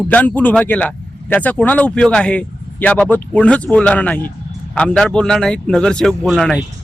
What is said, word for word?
उड्डाणपूल उभा केला त्याचा कोणाला उपयोग आहे याबाबत कोणच बोलणार नाही. आमदार बोलणार नाहीत, नगरसेवक बोलणार नाहीत.